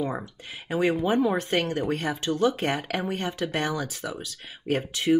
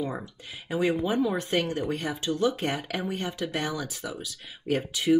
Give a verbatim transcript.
form. And we have one more thing that we have to look at, and we have to balance those. We have two